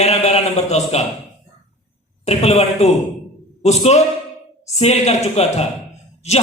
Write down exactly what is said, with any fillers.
मेरा मेरा नंबर था उसका ट्रिपल वन टू, उसको सेल कर चुका था।